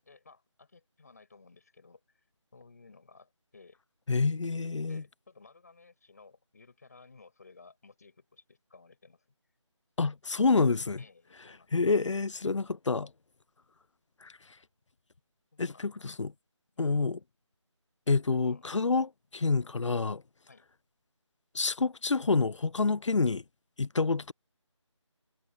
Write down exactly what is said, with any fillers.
で、まあ、開けてはないと思うんですけど、そういうのがあって、ええ。で、ちょっと丸亀市のゆるキャラにもそれがモチーフとして使われてます。あ、そうなんですね。ええ、そうなんですよ。ええ、知らなかった。え、ということはその、はい。おえっと、うん。香川県からはい。四国地方の他の県に行ったことと